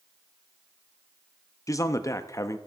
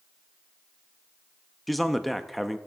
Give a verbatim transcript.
She's on the deck, having